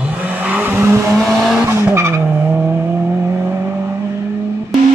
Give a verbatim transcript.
(no speech)